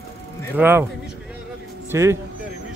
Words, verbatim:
Bravo. Sì?